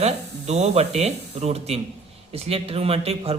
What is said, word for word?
दो बटे रूट तीन, इसलिए ट्रिग्नोमेट्रिक